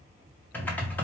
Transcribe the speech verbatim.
(no speech)